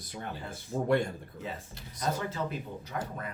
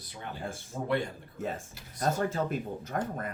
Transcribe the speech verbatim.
surrounding yes. us. We're way out of the curve. Yes. So, that's why I tell people, drive around.